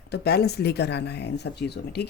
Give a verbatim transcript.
तो बैलेंस लेकर आना है इन सब चीज़ों में, ठीक है।